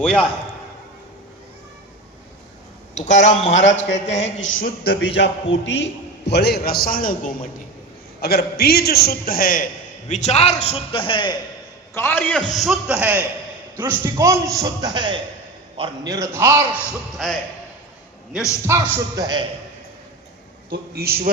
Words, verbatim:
होया है। तुकाराम महाराज कहते हैं कि शुद्ध बीजा पोटी फले रसाळ गोमटी। अगर बीज शुद्ध है, विचार शुद्ध है, कार्य शुद्ध है, दृष्टिकोण शुद्ध है और निर्धार शुद्ध है, निष्ठा शुद्ध है, तो ईश्वर